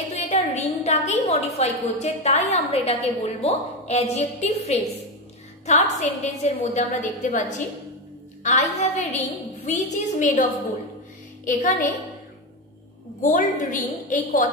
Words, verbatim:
যেহেতু এটা রিংটাকেই মডিফাই করছে তাই আমরা এটাকে বলবো অ্যাডজেক্টিভ ফ্রেজ। থার্ড সেন্টেন্সের মধ্যে আমরা দেখতে পাচ্ছি I have a ring which is made of gold। এখানে গোল্ড রিং এই